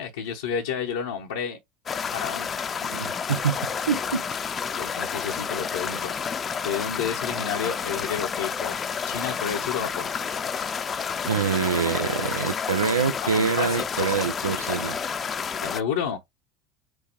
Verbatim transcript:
Es que yo subí allá y yo lo nombré. Así que sí que lo pregunto. ¿De dónde es originario el griego keiko? ¿China, Corea del Sur o Japón? Eh, creo que era de Corea del Sur. ¿Estás seguro?